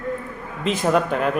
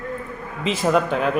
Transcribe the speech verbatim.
বিশ হাজার টাকা।